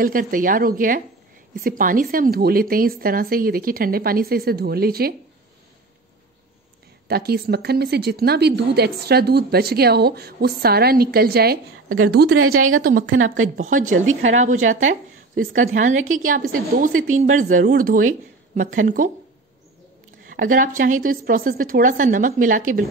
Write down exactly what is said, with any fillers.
कर तैयार हो गया है। इसे पानी से हम धो लेते हैं इस तरह से। ये देखिए ठंडे पानी से इसे धो लीजिए ताकि इस मक्खन में से जितना भी दूध, एक्स्ट्रा दूध बच गया हो वो सारा निकल जाए। अगर दूध रह जाएगा तो मक्खन आपका बहुत जल्दी खराब हो जाता है। तो इसका ध्यान रखें कि आप इसे दो से तीन बार जरूर धोएं मक्खन को। अगर आप चाहें तो इस प्रोसेस में थोड़ा सा नमक मिला के बिल्कुल